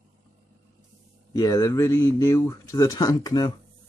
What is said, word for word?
Yeah, they're really new to the tank now.